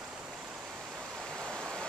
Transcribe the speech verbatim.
(no speech)